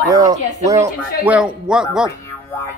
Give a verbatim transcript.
Well, well, well, what, what,